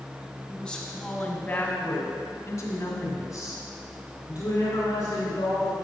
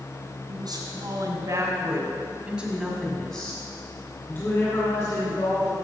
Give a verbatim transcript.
He was falling backward into nothingness, into an everlasting gulf